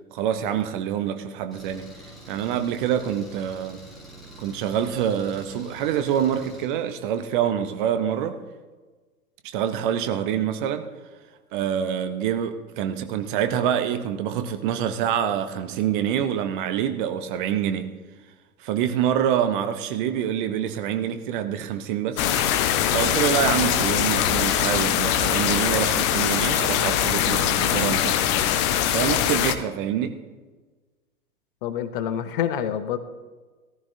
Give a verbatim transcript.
خلاص يا عم خليهم لك، شوف حد تاني. يعني انا قبل كده كنت كنت شغال في سوب- حاجه زي سوبر ماركت كده، اشتغلت فيها وانا صغير مره. اشتغلت حوالي شهرين مثلا. آه، جه كان كنت ساعتها بقى ايه، كنت باخد في اتناشر ساعة خمسين جنيه، ولما عليت بقوا سبعين جنيه. فجه في مرة معرفش ليه بيقول لي بيقول لي سبعين جنيه كتير، هديك خمسين بس. فقلت له لا يا عم خلصني، انا مش عايز سبعين جنيه ولا خمسين جنيه، ولا حاطط فلوس هو أنا. فنفس الفكرة، فاهمني؟ طب انت لما كان هيقبض